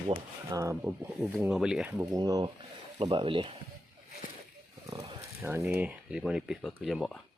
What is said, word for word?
Wah, uh, berbunga balik eh, berbunga lebat balik. Uh, yang ni limau nipis batu jambak.